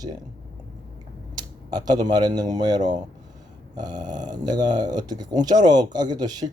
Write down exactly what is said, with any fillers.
아까도 말했는 모양으로 어, 내가 어떻게 공짜로 까기도 싫